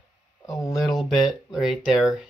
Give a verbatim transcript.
a little bit right there